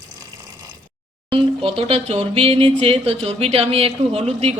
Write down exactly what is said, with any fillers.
কতটা চর্বি এনেছে, তো চর্বিটা আমি একটু হলুদ দিয়ে